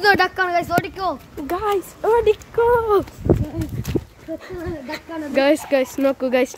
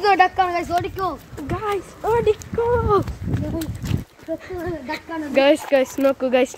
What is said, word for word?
Dakkan guys, odikko. Guys, odikko. Guys, guys, noku guys.